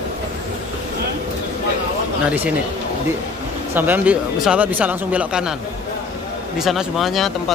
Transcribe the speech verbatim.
Nah di sini, di, sampai di, sahabat bisa langsung belok kanan. Di sana semuanya tempat